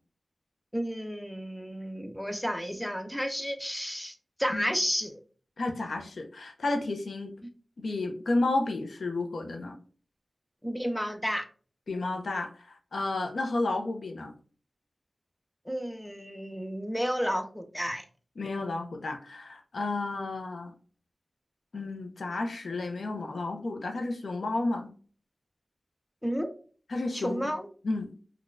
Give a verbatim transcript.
嗯，我想一想，它是杂食。它杂食，它的体型比跟猫比是如何的呢？比猫大。比猫大。呃，那和老虎比呢？嗯，没有老虎大。没有老虎大。呃，嗯，杂食类没有老老虎大，它是熊猫吗？嗯，它是熊，熊猫。嗯，